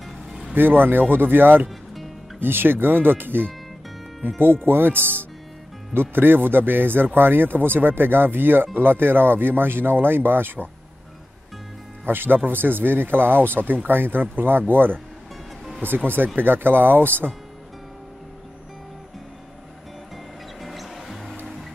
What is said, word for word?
pelo anel rodoviário e chegando aqui um pouco antes do trevo da B R zero quarenta, você vai pegar a via lateral, a via marginal lá embaixo, ó. Acho que dá para vocês verem aquela alça, ó, tem um carro entrando por lá agora. Você consegue pegar aquela alça